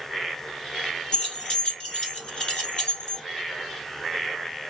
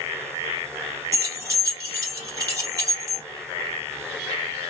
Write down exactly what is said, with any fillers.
(no speech)